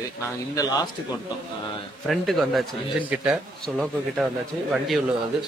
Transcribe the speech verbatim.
நாங்க இந்த லாஸ்ட் கொட்டோம் ஃப்ரண்ட்டுக்கு வந்தாச்சு, இன்ஜின் கிட்ட ஸோ லோக்கோ கிட்ட வந்தாச்சு, வண்டி உள்ள வருது.